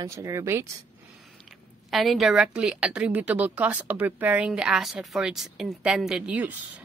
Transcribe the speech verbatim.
and rebates. Any directly attributable cost of preparing the asset for its intended use.